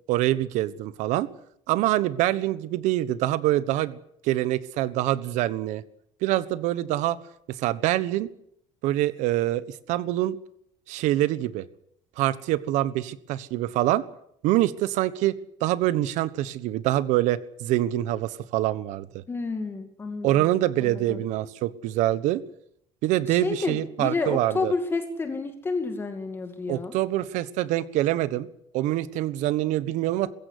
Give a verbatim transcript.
Orayı bir gezdim falan. Ama hani Berlin gibi değildi. Daha böyle daha geleneksel, daha düzenli. Biraz da böyle daha mesela Berlin böyle e, İstanbul'un şeyleri gibi. Parti yapılan Beşiktaş gibi falan. Münih'te sanki daha böyle Nişantaşı gibi, daha böyle zengin havası falan vardı. Hmm, Oranın anladım, da belediye anladım. binası çok güzeldi. Bir de dev bir şehir Şeyde bir de parkı vardı. Oktoberfest de Münih'te mi düzenleniyordu ya? Oktoberfest'e denk gelemedim. O Münih'te mi düzenleniyor bilmiyorum ama